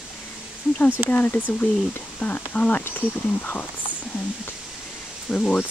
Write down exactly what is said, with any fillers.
Sometimes regard it as a weed, but I like to keep it in pots and reward